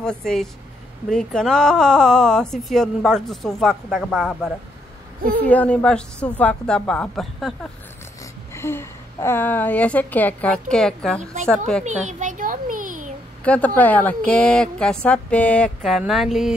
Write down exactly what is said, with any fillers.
Vocês brincando, ó, oh, se enfiando embaixo do sovaco da Bárbara. Enfiando embaixo do sovaco da Bárbara. Ah, essa é Queca, Queca, Sapeca. Vai dormir, vai dormir. Canta pra ela, Queca, Sapeca, Nali.